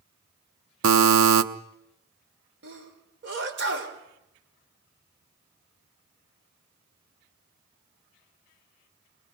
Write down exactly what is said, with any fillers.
(no speech)